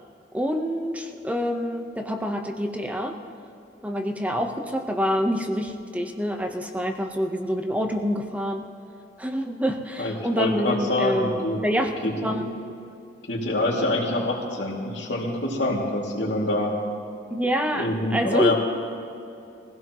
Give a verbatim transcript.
Und ähm, der Papa hatte G T A. Haben wir G T A auch gezockt, aber nicht so richtig, ne? Also es war einfach so, wir sind so mit dem Auto rumgefahren und dann in äh, der Yacht gefahren. G T A ist ja eigentlich ab achtzehn. Ist schon interessant, dass ihr dann da. Ja, also.